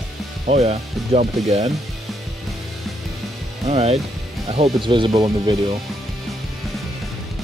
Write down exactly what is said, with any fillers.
Oh yeah, it jumped again. Alright, I hope it's visible in the video.